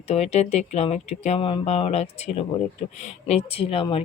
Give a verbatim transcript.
তো এটা দেখলাম একটু কেমন ভালো লাগছিল বলে একটু নিচ্ছিলাম আর